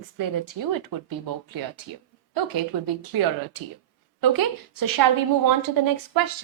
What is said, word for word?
explain it to you, it would be more clear to you. Okay, it would be clearer to you. Okay, so shall we move on to the next question?